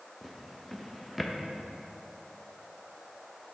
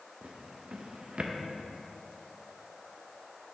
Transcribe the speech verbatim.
(no speech)